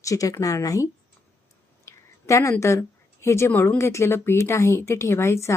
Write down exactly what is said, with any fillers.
चिटकणार नाही. त्यानंतर हे जे मळून घेतलेलं पीठ आहे ते ठेवायचं